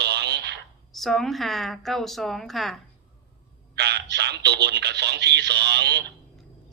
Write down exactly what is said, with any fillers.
สองสองห้าเก้าสองค่ะกะสามตัวบนกับสองสี่สอง